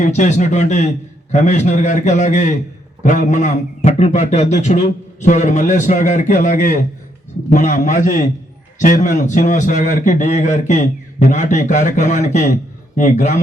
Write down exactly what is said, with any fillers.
ఇచ్చేసినటువంటి కమిషనర్ గారికి, అలాగే మన పట్టణ పార్టీ అధ్యక్షుడు సోదరు మల్లేశ్వరరావు గారికి, అలాగే మన మాజీ చైర్మన్ శ్రీనివాసరావు గారికి, డిఈ గారికి ఈనాటి కార్యక్రమానికి ఈ గ్రామ